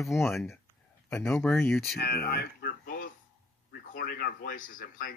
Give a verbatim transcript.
One, a nowhere YouTuber. And I, we're both recording our voices and playing